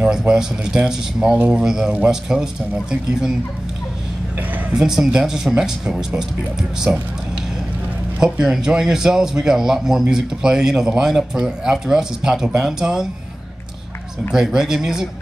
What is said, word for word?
Northwest, and there's dancers from all over the West Coast, and I think even even some dancers from Mexico were supposed to be up here. So hope you're enjoying yourselves. We got a lot more music to play. You know, the lineup for after us is Pato Banton, some great reggae music.